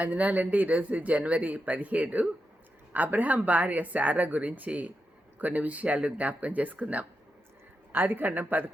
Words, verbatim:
అందునాలండి ఈరోజు జనవరి పదిహేడు అబ్రహాం భార్య శారా గురించి కొన్ని విషయాలు జ్ఞాపకం చేసుకుందాం. ఆదికాండం పదకొండు